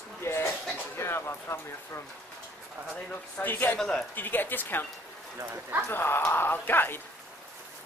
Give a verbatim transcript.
Yeah. Yeah, my family are from. Uh, they look so did you get similar. A, did you get a discount? No, I didn't. Oh, gutted.